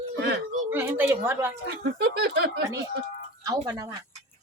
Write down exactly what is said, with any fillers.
อ่าเห็นแต่อย่างวัดวะอันนี้เอากันนะว่ะ